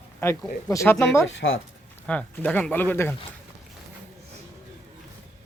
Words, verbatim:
সাত নাম্বার সাত। হ্যাঁ দেখান ভালো করে দেখান।